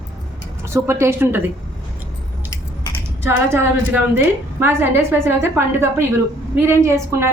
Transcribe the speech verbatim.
Super taste ఉంటుంది, చాలా చాలా రుచిగా ఉంది. మా సండే స్పెషల్ అయితే పండుగ ఇగురు. మీరేం చేసుకున్నారు?